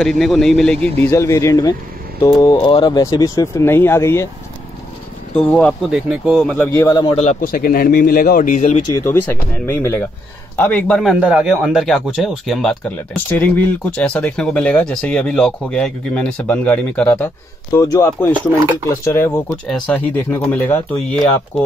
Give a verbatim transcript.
खरीदने को नहीं मिलेगी डीजल वेरिएंट में। तो और अब वैसे भी स्विफ्ट नहीं आ गई है, तो वो आपको देखने को मतलब ये वाला मॉडल आपको सेकंड हैंड में ही मिलेगा और डीजल भी चाहिए तो भी सेकंड हैंड में ही मिलेगा। अब एक बार मैं अंदर आ गया हूं, अंदर क्या कुछ है उसकी हम बात कर लेते हैं। स्टीयरिंग व्हील कुछ ऐसा देखने को मिलेगा, जैसे ये अभी लॉक हो गया है क्योंकि मैंने इसे बंद गाड़ी में करा था। तो जो आपको इंस्ट्रूमेंटल क्लस्टर है वो कुछ ऐसा ही देखने को मिलेगा। तो ये आपको